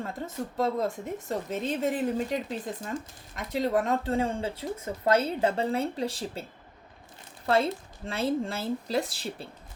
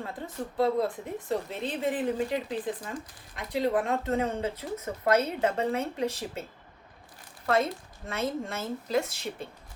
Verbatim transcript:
మాత్రం సూపర్గా వస్తుంది. So very very limited pieces ma'am, actually one or టూనే ఉండొచ్చు. So five double nine plus shipping, five nine nine plus shipping.